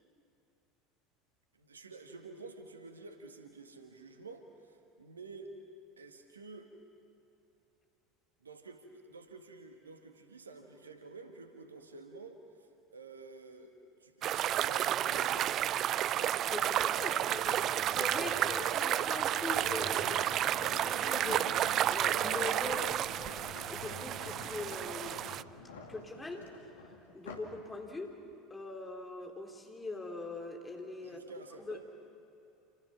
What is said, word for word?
Je, suis là, je comprends ce que tu veux dire, que c'est une question de jugement, mais est-ce que, dans ce que tu, dans ce que tu, dans ce que tu dis, ça impliquerait quand même que potentiellement, euh, tu peux... culturelle, de beaucoup de points de vue. Euh, aussi, euh, elle est...